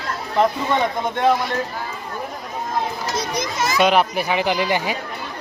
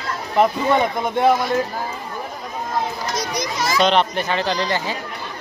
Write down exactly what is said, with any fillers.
पाच रुपयाला चला द्या आम्हाला. सर आपल्या शाळेत आलेले आहेत.